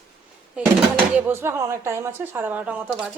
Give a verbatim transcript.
একটুখানি দিয়ে বসবো, এখন অনেক টাইম আছে, সাড়ে বারোটার মতো বাজে।